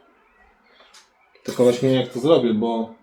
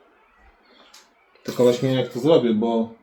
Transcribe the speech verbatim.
Tylko właśnie jak to zrobię, bo